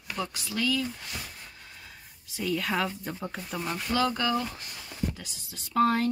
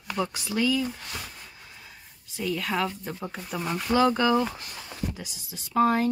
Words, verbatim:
book sleeve. So you have the Book of the Month logo. This is the spine.